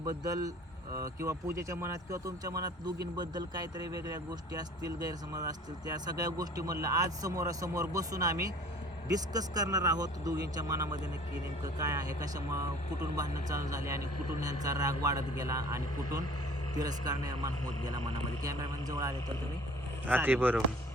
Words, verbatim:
बद्दल किंवा पूजेच्या मनात किंवा तुमच्या मनात दोघींबद्दल काहीतरी वेगळ्या गोष्टी असतील, गैरसमज असतील, त्या सगळ्या गोष्टी म्हणलं आज समोरासमोर बसून आम्ही डिस्कस करणार आहोत. दोघींच्या मनामध्ये नक्की नेमकं काय आहे, कशामुळं कुठून भांडणं चालू झाले आणि कुठून ह्यांचा राग वाढत गेला आणि कुठून तिरस्कार निर्माण होत गेला मनामध्ये. कॅमेरामॅन जवळ आले तर तुम्ही. अति बरोबर.